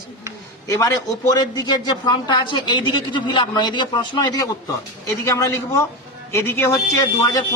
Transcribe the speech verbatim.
এবারে উপরের দিকের যে ফর্মটা আছে এইদিকে কিছু ফিল আপ নয়, এদিকে প্রশ্ন এদিকে উত্তর। এদিকে আমরা লিখবো, এদিকে হচ্ছে দু হাজার